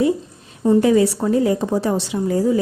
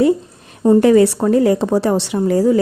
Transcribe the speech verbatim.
ఉంటే వేసుకోండి, లేకపోతే అవసరం లేదు.